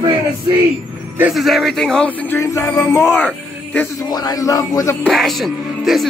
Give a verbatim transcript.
fantasy. This is everything hopes and dreams of and more. This is what I love with a passion. This is